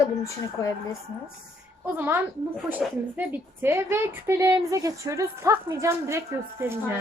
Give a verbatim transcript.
bunun içine koyabilirsiniz. O zaman bu poşetimiz de bitti ve küpelerimize geçiyoruz. Takmayacağım, direkt göstereceğim.